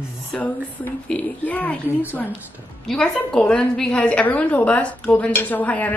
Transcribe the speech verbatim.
So sleepy. Yeah, he needs one. You guys have Goldens because everyone told us Goldens are so high energy.